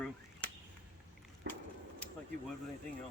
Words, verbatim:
Like you would with anything else.